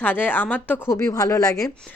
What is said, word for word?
সাজায় আমার তো খুবই ভালো লাগে।